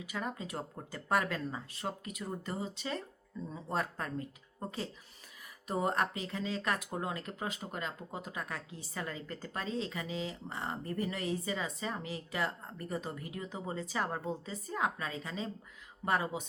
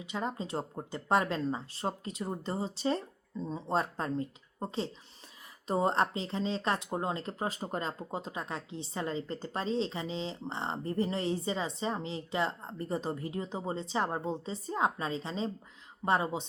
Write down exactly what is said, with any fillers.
ছাড়া আপনি জব করতে পারবেন না, সব কিছুর ঊর্ধ্বে হচ্ছে ওয়ার্ক পারমিট। ওকে, তো আপনি এখানে কাজ করলে অনেকে প্রশ্ন করে আপু কত টাকা কি স্যালারি পেতে পারি। এখানে বিভিন্ন এইজের আছে, আমি একটা বিগত ভিডিওতেও বলেছি, আবার বলতেছি, আপনার এখানে বারো বছর